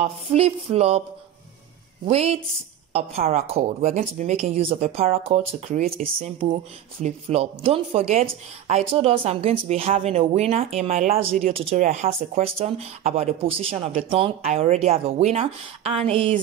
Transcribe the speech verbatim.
a flip-flop with a paracord. We're going to be making use of a paracord to create a simple flip-flop. Don't forget, I told us I'm going to be having a winner. In my last video tutorial, I asked a question about the position of the tongue. I already have a winner, and he is